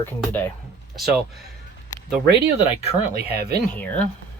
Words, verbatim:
working today. So the radio that I currently have in here